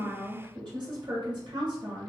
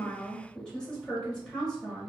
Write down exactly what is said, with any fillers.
which Missus Perkins pounced on